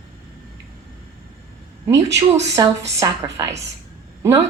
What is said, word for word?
Mutual self-sacrifice, not